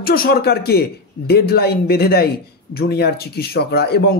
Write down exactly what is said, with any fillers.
রাজ্য সরকারকে ডেডলাইন বেঁধে দেয় জুনিয়র চিকিৎসকরা এবং